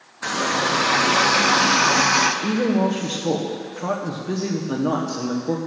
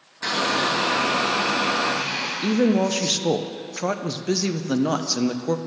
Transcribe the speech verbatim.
Even while she stole, Trot was busy with the nuts in the cork